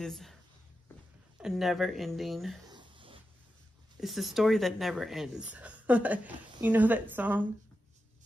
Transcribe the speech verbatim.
is a never-ending. It's a story that never ends. You know that song?